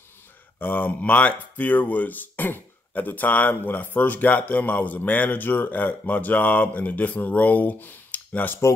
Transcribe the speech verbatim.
Um, my fear was at the time when I first got them, I was a manager at my job in a different role. And I spoke